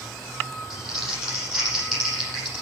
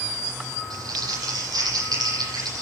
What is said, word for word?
(no speech)